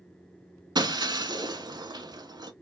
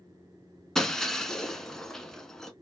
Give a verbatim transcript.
(no speech)